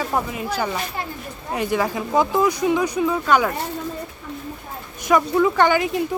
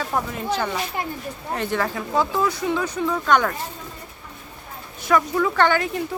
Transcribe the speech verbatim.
পাবেন ইনশাল্লাহ। এই যে দেখেন কত সুন্দর সুন্দর কালার, সবগুলো কালারই কিন্তু